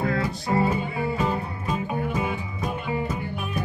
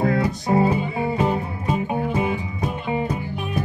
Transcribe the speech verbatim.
(no speech)